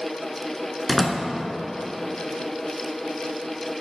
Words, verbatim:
(no speech)